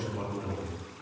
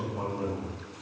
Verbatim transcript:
permaluran.